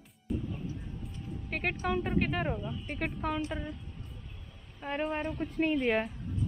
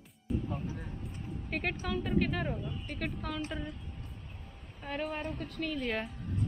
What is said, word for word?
Ticket counter किधर होगा? Ticket counter आरो वारो कुछ नहीं दिया है।